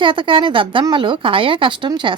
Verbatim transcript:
చేతకాని దద్దమ్మలు కాయ కష్టం చేస్తారు.